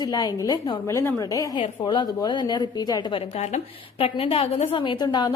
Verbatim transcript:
ഇല്ല എങ്കിൽ നോർമലി നമ്മുടെ ഹെയർ ഫോൾ അതുപോലെ തന്നെ റിപ്പീറ്റ് ആയിട്ട് വരും. കാരണം പ്രഗ്നന്റ് ആകുന്ന സമയത്ത് ഉണ്ടാകുന്ന